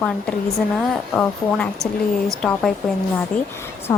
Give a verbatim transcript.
అంటే reason phone actually stop అయిపోయింది నాది. సో